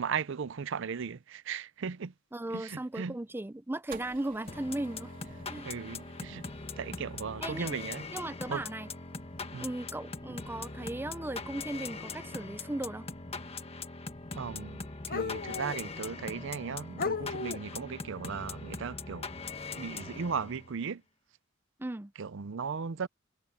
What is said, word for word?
mãi cuối cùng không chọn được cái gì. Ờ, xong cuối cùng chỉ mất thời gian của bản thân mình thôi. Ừ. Tại kiểu uh, Cung Thiên Bình ấy. Nhưng mà tớ bảo này, ừ, cậu có thấy người Cung Thiên Bình có cách xử lý xung đột không? Ờ, thì thực ra thì tớ thấy thế này nhá, Cung Thiên Bình thì có một cái kiểu là người ta kiểu bị dĩ hòa vi quý ấy. Ừ. Kiểu nó rất